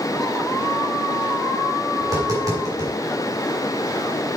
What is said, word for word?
(no speech)